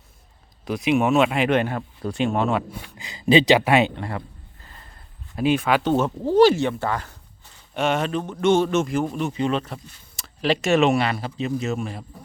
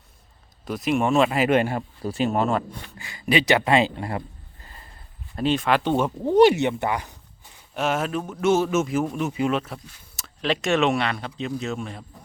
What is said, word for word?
ตูดซิ่งหมอนวดให้ด้วยนะครับตูดซิ่งหมอนวดเดี๋ยวจัดให้นะครับอันนี้ฝาตู้ครับโอ้ยเหลี่ยมตาเอ่อดูดูดูผิวดูผิวรถครับเลกเกอร์โรงงานครับเยิ้มๆเลยครับ